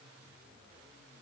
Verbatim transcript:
(no speech)